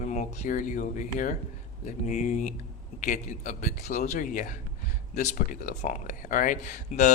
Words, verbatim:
more clearly over here. Let me get it a bit closer. Yeah, this particular formula. All right, the